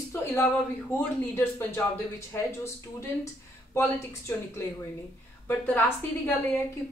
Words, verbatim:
ਇਸ ਤੋਂ ਇਲਾਵਾ ਵੀ ਹੋਰ ਲੀਡਰਸ ਪੰਜਾਬ ਦੇ ਵਿੱਚ ਹੈ ਜੋ ਸਟੂਡੈਂਟ ਪੋਲਿਟਿਕਸ ਚੋਂ ਨਿਕਲੇ ਹੋਏ ਨੇ। ਬਟ ਤਰਾਸਦੀ ਦੀ ਗੱਲ ਇਹ ਹੈ ਕਿ